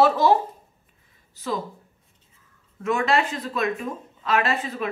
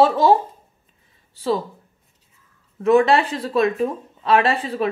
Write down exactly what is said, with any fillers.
four O. So rho dash is equal to R dash is equal to